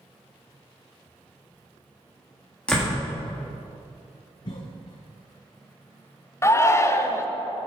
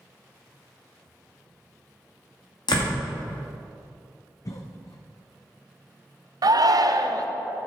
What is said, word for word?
(no speech)